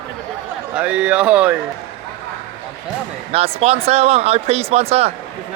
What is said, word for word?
Ay, ay. Na sponsor bang? Ay, free sponsor.